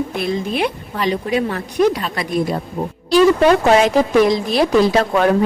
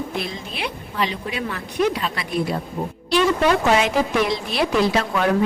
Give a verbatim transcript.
তেল দিয়ে ভালো করে মাখিয়ে ঢাকা দিয়ে রাখবো। এরপর কড়াইতে তেল দিয়ে তেলটা গরম